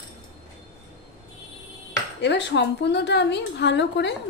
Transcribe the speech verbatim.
এবার সম্পূর্ণটা আমি ভালো করে